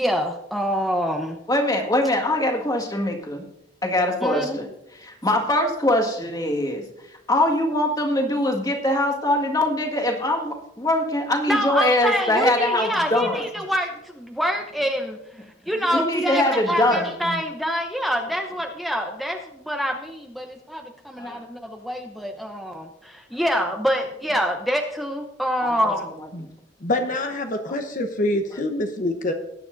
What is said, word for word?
Yeah. Um. Wait a minute. Wait a minute. I got a question, Mika. I got a question. Mm-hmm. My first question is, all you want them to do is get the house started. No, nigga, if I'm working, I need no, your I'm ass to have the house yeah, done. You need to work, work, and you know, you need to have, have it done. Anything done. Yeah, that's what. Yeah, that's what I mean. But it's probably coming out another way. But um, yeah, but yeah, that too. Um. But now I have a question for you too, Miss Mika.